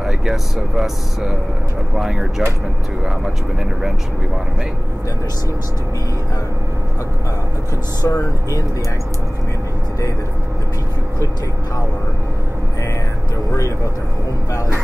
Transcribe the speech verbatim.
I guess, of us uh, applying our judgment to how much of an intervention we want to make. Then there seems to be a, a, a concern in the Anglophone community today that the P Q could take power, and they're worried about their home values.